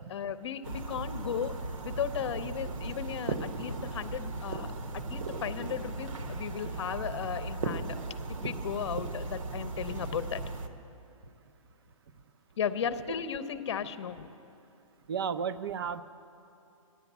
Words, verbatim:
uh, we we can't go without uh, even even uh, at least one hundred uh, at least five hundred rupees we will have uh, in hand if we go out. That I am telling about that. Yeah, we are still using cash, no? Yeah, what we have